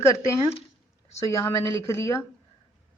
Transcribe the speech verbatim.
करते हैं। सो यहाँ मैंने लिख लिया